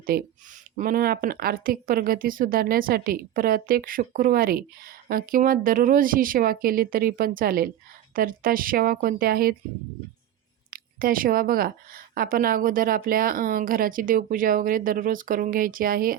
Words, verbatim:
म्हणून आपण आर्थिक प्रगती सुधारण्यासाठी प्रत्येक शुक्रवारी किंवा दररोज ही सेवा केली तरी पण चालेल. तर त्या सेवा कोणत्या आहेत? त्या सेवा बघा, आपण अगोदर आपल्या घराची देवपूजा वगैरे दररोज करून घ्यायची आहे.